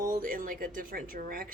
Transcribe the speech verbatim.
in like a different direction.